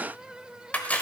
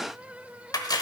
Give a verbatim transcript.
(no speech)